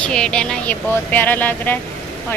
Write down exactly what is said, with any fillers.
Shade है ना, ये बहुत प्यारा लग रहा है।